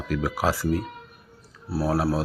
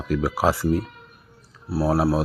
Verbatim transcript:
Habib Qasmi, Maulana